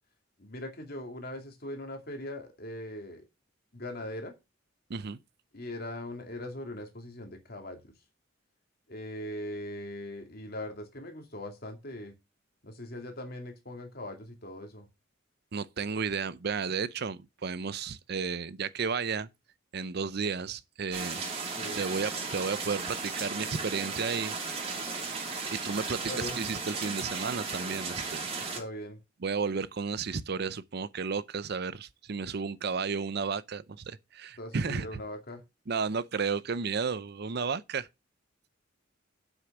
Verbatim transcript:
Mira que yo una vez estuve en una feria eh, ganadera Ujú. y era, un- era sobre una exposición de caballos. Eh, y la verdad es que me gustó bastante. No sé si allá también expongan caballos y todo eso. No tengo idea. Vea, de hecho, podemos, eh, ya que vaya en dos días, eh, te Sí, voy a, te voy a poder platicar mi experiencia ahí y tú me platicas qué claro, hiciste el fin de semana también. Este, está bien. voy a volver con unas historias, supongo que locas, a ver si me subo un caballo o una vaca, no sé. ¿Te vas a subir a una vaca? No, no creo, qué miedo, una vaca.